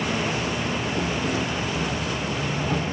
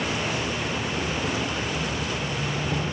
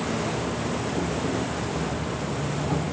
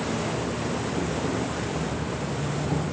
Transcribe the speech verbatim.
(no speech)